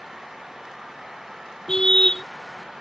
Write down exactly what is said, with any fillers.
(no speech)